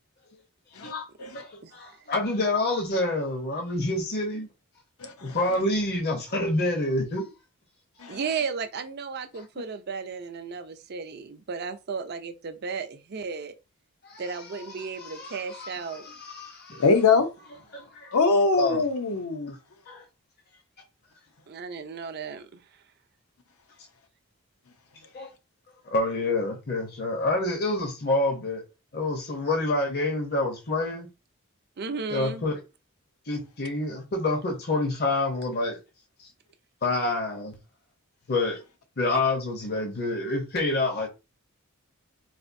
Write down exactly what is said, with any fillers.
I do that all the time. When I'm in your city, before I leave, I put a bet in. Yeah, like I know I can put a bet in in another city, but I thought like if the bet hit, that I wouldn't be able to cash out. There you go. Oh, I didn't know that. Oh yeah, cash out. I did. It was a small bet. It was some money line games that was playing. Mm-hmm. And I put fifteen. I put, I put twenty-five on like five, but the odds wasn't that good. It paid out like